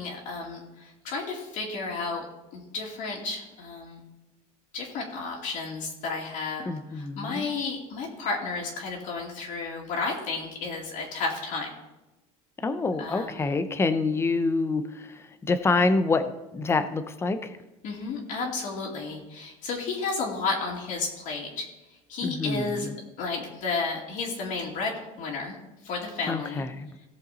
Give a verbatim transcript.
um, trying to figure out different um, different options that I have. Mhm. My my partner is kind of going through what I think is a tough time. Oh, Um, okay. Can you define what that looks like? mhm, absolutely. So he has a lot on his plate. He is Mhm. like the he's the main breadwinner for the family. Okay.